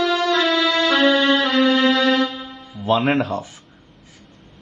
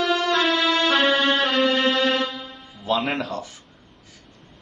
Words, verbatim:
One and a half.